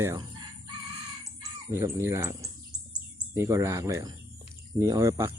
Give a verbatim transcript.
แล้วนี่ครับนี่หลากนี่ก็หลากแล้วนี่เอาไปปัก